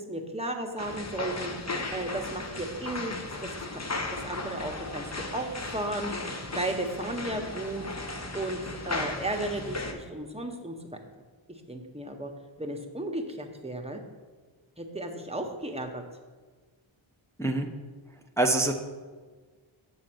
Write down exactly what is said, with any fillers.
mir klarer sagen sollten, äh, das macht dir eh nichts, das, das andere Auto kannst du auch fahren, beide fahren ja gut und äh, ärgere dich nicht umsonst und so weiter. Ich denke mir aber, wenn es umgekehrt wäre, hätte er sich auch geärgert. Mhm. Also, so,